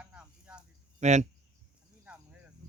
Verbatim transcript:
แม่น